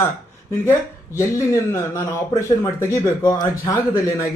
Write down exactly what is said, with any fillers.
ನಿನಗೆ ಎಲ್ಲಿ ನಿನ್ನ ನಾನು ಆಪರೇಷನ್ ಮಾಡಿ ತೆಗಿಬೇಕೋ ಆ ಜಾಗದಲ್ಲಿ ಏನಾಗಿ